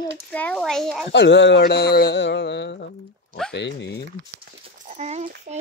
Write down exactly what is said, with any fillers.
你背我一下。我背你。嗯，谁？